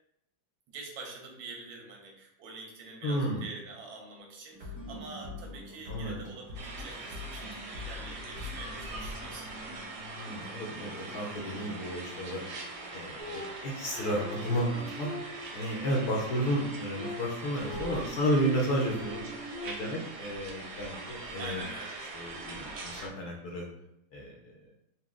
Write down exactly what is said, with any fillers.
Geç başladım diyebilirim, hani, o LinkedIn'in birazcık Hımm. değerini a anlamak için ama tabii ki yine de Evet. olabildiğince hızlı bir şekilde ilerleyip gelişmeye çalıştım aslında. Hı hı. Evet, evet, ben de dediğim gibi o işlere, eee, ekstra adıma atmak, hani, evet başvurdum, eee, motivasyonla yaptım ama sana da bir mesaj yapıyorum, eee, demek, eee, belki, Aynen eee, öyle. işte, bir insan kaynakları, eee